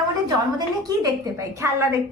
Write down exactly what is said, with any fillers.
আমাদের জন্মদিনে কি দেখতে পাই? খেলনা দেখতে